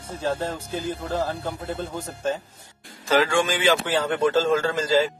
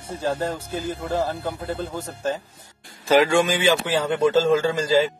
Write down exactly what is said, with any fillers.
से ज्यादा है उसके लिए थोड़ा अनकंफर्टेबल हो सकता है। थर्ड रो में भी आपको यहाँ पे बोतल होल्डर मिल जाएगा।